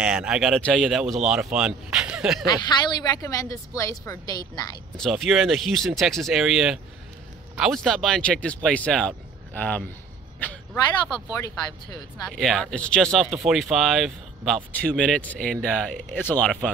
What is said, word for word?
And I gotta tell you, that was a lot of fun. I highly recommend this place for date night. So if you're in the Houston, Texas area, I would stop by and check this place out. Um, right off of forty-five too. It's not. Yeah, it's just off the forty-five, about two minutes, and uh, it's a lot of fun.